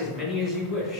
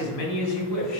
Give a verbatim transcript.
as many as you wish.